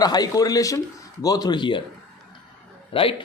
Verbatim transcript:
high correlation, go through here, right?